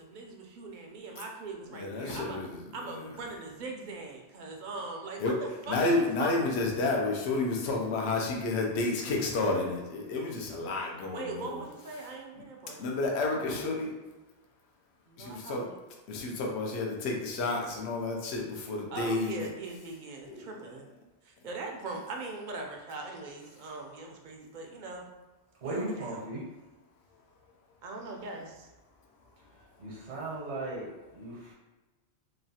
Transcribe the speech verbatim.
Niggas was shooting at me and my crib was right yeah, there. I'm a, I'm a running a zigzag because um like what it, the fuck? Not even, not even just that, but Shorty was talking about how she get her dates kickstarted. It, it was just a lot going Wait, on. Wait, what was you saying? I ain't hear that part. Remember that Erica Shorty? She was talking. She was talking about she had to take the shots and all that shit before the date. Oh yeah, yeah, yeah, yeah, tripping. Yo, that from I mean whatever. Anyways, um, yeah, it was crazy, but you know. Where you from, B? I don't know, guess. You sound like you